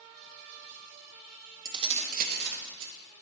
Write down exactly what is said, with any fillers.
(no speech)